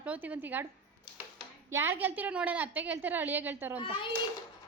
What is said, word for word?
ಹೋಗ್ತೀವಂತ ಈಗ ಆಡು. ಯಾರು ಗೆಲ್ತಿರೋ ನೋಡೋಣ, ಅತ್ತೆ ಗೆಲ್ತಾರೋ ಅಳಿಯ ಗೆಲ್ತಾರೋ ಅಂತ.